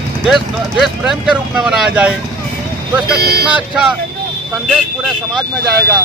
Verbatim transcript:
देश देश प्रेम के रूप में मनाया जाए तो इसका कितना अच्छा संदेश पूरे समाज में जाएगा।